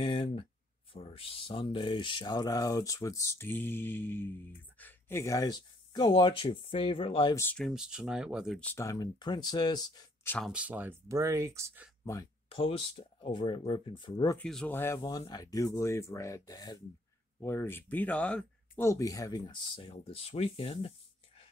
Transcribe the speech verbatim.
In for Sunday shoutouts with Steve. Hey guys, go watch your favorite live streams tonight, whether it's Diamond Princess, Chomps Live Breaks, my post over at Working for Rookies will have one. I do believe Rad Dad and Where's B-Dog will be having a sale this weekend.